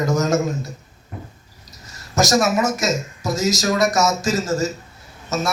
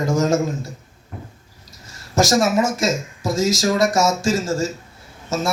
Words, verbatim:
ഇടവേളകളുണ്ട്. പക്ഷെ നമ്മളൊക്കെ പ്രതീക്ഷയോടെ കാത്തിരുന്നത് ഒന്നാം